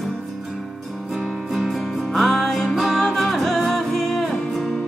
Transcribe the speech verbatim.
(no speech)